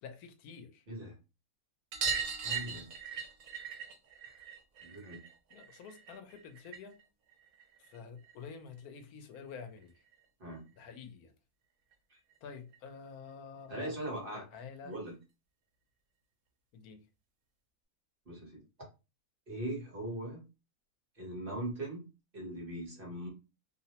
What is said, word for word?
لا في كتير. ايه ده؟ لا بس بص انا بحب التريفيا، فقليل ما هتلاقي فيه سؤال واقع مني. اه ده حقيقي يعني. طيب آه الاقي سؤال اوقعك تعالى بقول لك. اديني. بص يا سيدي، ايه هو الماونتن اللي بيسميه